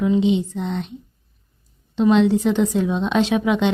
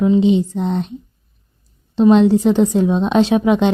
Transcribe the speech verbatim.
आपटून घ्यायचा आहे. तुम्हाला दिसत असेल बघा, अशा प्रकारे